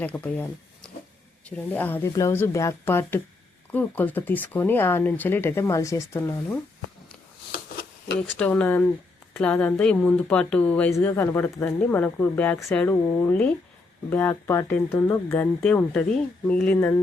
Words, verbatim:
లేకపోయాను. చూడండి, ఆది blouse back పార్ట్కు కొలత తీసుకొని ఆ నుంచి ఇటైతే మలిచేస్తున్నాను. ఎక్స్ట్రా ఉన్న క్లాత్ అంతా ఈ ముందు పార్ట్ వైజ్గా కనబడుతుందండి. మనకు back side only back part ఎంత ఉందో గంతే ఉంటుంది, మిగిలిందంతా